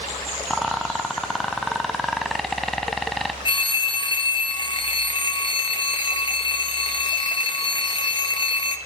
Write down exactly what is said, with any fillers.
(no speech)